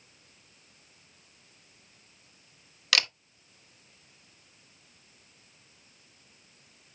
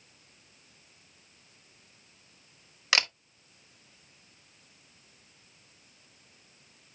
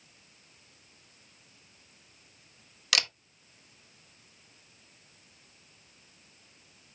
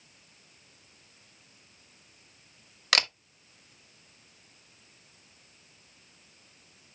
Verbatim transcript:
(no speech)